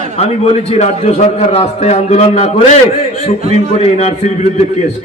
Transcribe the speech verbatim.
আমি বলেছি রাজ্য সরকার রাস্তায় আন্দোলন না করে সুপ্রিম কোর্টে এনআরসির বিরুদ্ধে কেস